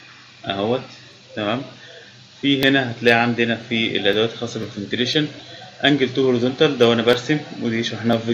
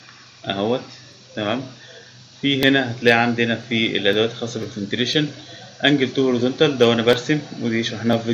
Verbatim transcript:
اهوت. تمام. في هنا هتلاقي عندنا في الادوات الخاصه بالفنتريشن انجل تو هوريزونتال، ده وانا برسم، ودي شرحناها في